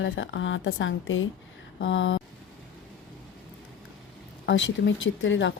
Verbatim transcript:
आता सांगते, अशी तुम्ही चित्रे दाखवू